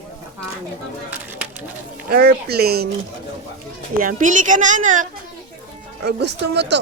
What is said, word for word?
Airplane. Ayan. Pili ka na, anak. Or gusto mo to?